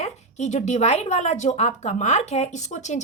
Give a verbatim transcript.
कि जो डिवाइड वाला जो आपका मार्क है इसको चेंज